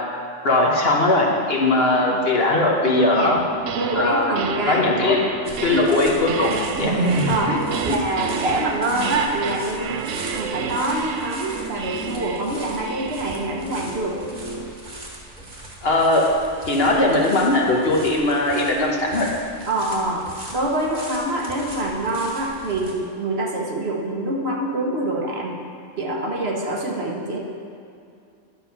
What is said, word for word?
Rồi xong hết rồi, em uh, đi đã rồi, bây giờ uh, có những cái cái lưu ý cuối cùng. Yeah. Ờ, là để mà ngon á thì mình phải có ấm và để mua ống là hai cái này thì là làm được. Ờ, thì nói về mình nước mắm là đồ chua thì em em đã ngâm sẵn rồi. Ờ, ờ, đối với nước mắm á, nếu mà ngon á thì người ta sẽ sử dụng nước mắm bốn mươi độ đạm. Chị ở bây giờ ở siêu thị chị